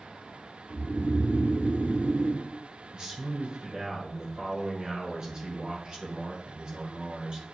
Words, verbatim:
He smoothed it out in the following hours as he watched the markings on Mars.